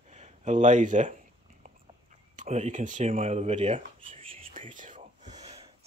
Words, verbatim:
a laser that you can see in my other video. So she's beautiful.